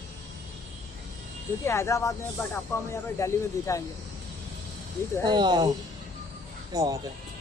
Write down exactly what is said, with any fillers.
क्योंकि हैदराबाद में, बट आपको हम यहाँ पे दिल्ली में दिखाएंगे। ठीक है, क्या बात है।